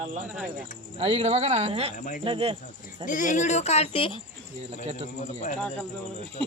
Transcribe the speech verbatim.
इकडे बघा ना व्हिडिओ काढते